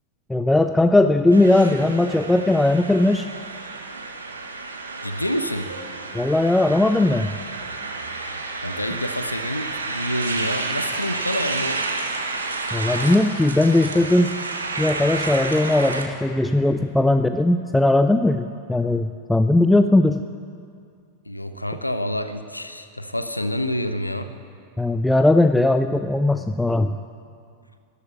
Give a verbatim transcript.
Ya Berat kanka duydun mu ya? Birhan maç yaparken ayağını kırmış. Ciddi misin? Vallahi ya aramadın mı? Acayip şaşırdım. Yani nasıl kırmış ki ayağını? Vallahi bilmiyorum ki. Ben de işte dün bir arkadaş aradı onu aradım. İşte geçmiş olsun falan dedim. Sen aradın mı? Yani sandım biliyorsundur. Yok kanka valla ilk defa senden duyuyorum ya. Yani bir ara bence ya ayıp ol- olmasın sonra.